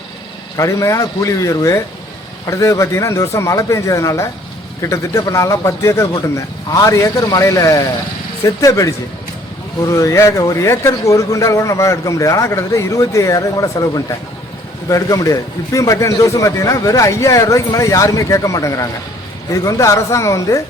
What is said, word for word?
கடுமையான கூலி உயர்வு. அடுத்தது பார்த்திங்கன்னா இந்த வருஷம் மழை பெஞ்சதுனால கிட்டத்தட்ட இப்போ நான்லாம் பத்து ஏக்கர் போட்டிருந்தேன். ஆறு ஏக்கர் மழையில் செத்தே போயிடுச்சு. ஒரு ஏக்கர் ஒரு ஏக்கருக்கு ஒரு குண்டால் கூட நம்மளால் எடுக்க முடியாது. ஆனால் கிட்டத்தட்ட இருபத்தி ஐயாயிரம் கூட செலவு பண்ணிட்டேன். இப்போ எடுக்க முடியாது. இப்பயும் பார்த்தீங்கன்னா இந்த வருஷம் பார்த்தீங்கன்னா வெறும் ஐயாயிரம் ரூபாய்க்கு மேலே யாருமே கேட்க மாட்டேங்கிறாங்க. இதுக்கு வந்து அரசாங்கம் வந்து